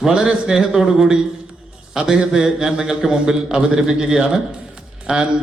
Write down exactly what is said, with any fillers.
വളരെ സ്നേഹത്തോടു കൂടി അദ്ദേഹത്തെ ഞാൻ നിങ്ങൾക്ക് മുമ്പിൽ അവതരിപ്പിക്കുകയാണ്. ആൻഡ്